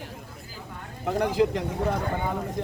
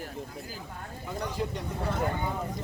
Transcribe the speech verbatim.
Pag nag-shoot yan, sigurado ano na siya.